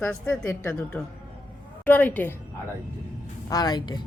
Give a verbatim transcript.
আস্তে আস্তে দেড়টা দুটো আড়াইটে আড়াইটে আড়াইটে